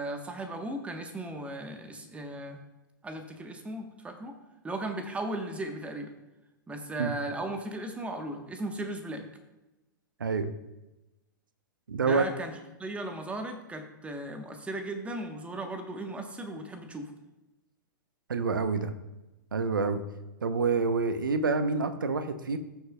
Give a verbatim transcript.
صاحب ابوه كان اسمه آه آه عايز افتكر اسمه، كنت فاكره اللي هو كان بيتحول لذئب تقريبا، بس آه اول ما افتكر اسمه هقوله لك، اسمه سيريوس بلاك. ايوه ده ده هو. كان شخصيه لما ظهرت كانت آه، مؤثره جدا، وظهورها برضو ايه مؤثر وتحب تشوفه. حلو قوي ده، حلو قوي. طب و- وايه بقى، مين اكتر واحد فيهم